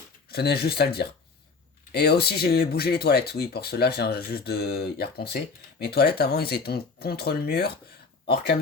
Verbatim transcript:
Je tenais juste à le dire. Et aussi, j'ai bougé les toilettes. Oui, pour cela, j'ai juste de y repenser. Mes toilettes, avant, ils étaient contre le mur, hors caméra.